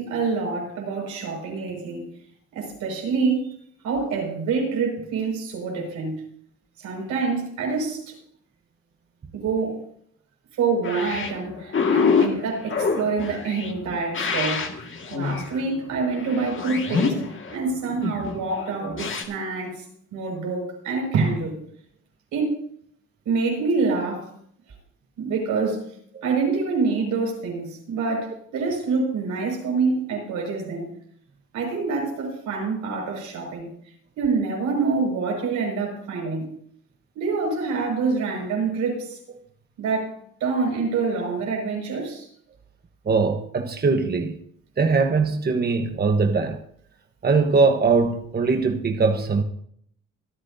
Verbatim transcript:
A lot about shopping lately, especially how every trip feels so different. Sometimes I just go for one item and end up exploring the entire store. Last week I went to buy toothpaste and somehow walked out with snacks, notebook, and a candle. It made me laugh because I didn't even need those things, but they just looked nice for me. I purchased them. I think that's the fun part of shopping. You never know what you'll end up finding. Do you also have those random trips that turn into longer adventures? Oh, absolutely. That happens to me all the time. I'll go out only to pick up some